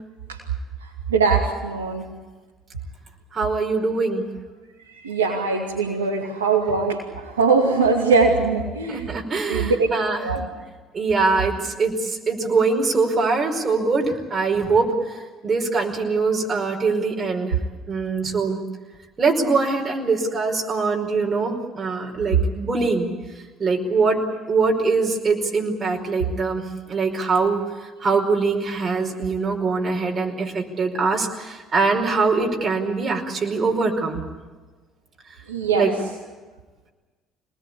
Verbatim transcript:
Good afternoon. How are you doing? Yeah, it's been good. How about how was your day? Great. Uh, yeah, it's it's it's going so far so good. I hope this continues uh, till the end. Mm, so let's go ahead and discuss on you know uh, like bullying, like what what is its impact, like the like how how bullying has you know gone ahead and affected us, and how it can be actually overcome. Like Yes.